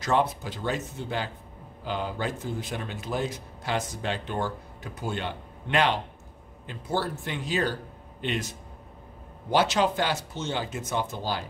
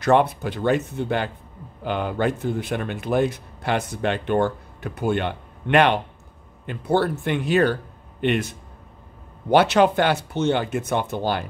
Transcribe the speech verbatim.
drops, puts it right through the back, uh, right through the centerman's legs, passes the back door to Pouliot. Now, important thing here is watch how fast Pouliot gets off the line.